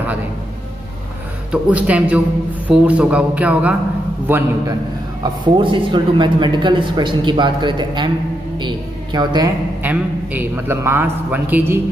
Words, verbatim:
बढ़ा दें तो उस टाइम जो फोर्स होगा वो क्या होगा, वन न्यूटन। अब force equal to mathematical expression की बात करें तो एम ए क्या होता है, एम ए मतलब मास वन के जी